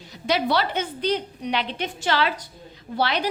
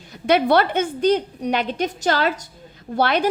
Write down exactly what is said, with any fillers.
that what is the negative charge, why the